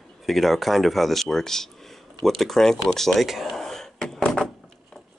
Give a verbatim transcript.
figured out kind of how this works, what the crank looks like.